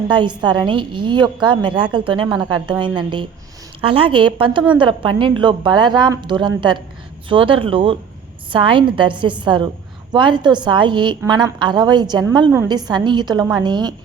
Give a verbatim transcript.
ఇస్తారని ఈ యొక్క మిరాకిల్తోనే మనకు అర్థమైందండి. అలాగే పంతొమ్మిది వందల పన్నెండులో బలరాం దురంధర్ సోదరులు సాయిని దర్శిస్తారు. వారితో సాయి మనం అరవై జన్మల నుండి సన్నిహితులం అని